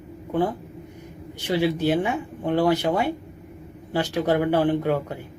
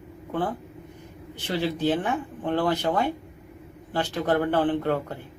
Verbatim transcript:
কোনো সুযোগ দিয়েন না, মূল্যবান সময় নষ্ট করবেন না অনুগ্রহ করে।